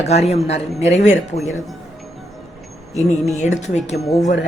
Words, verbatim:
காரியம் நிறைவேறப் போகிறது. இனி நீ எடுத்து வைக்கும் ஒவ்வொரு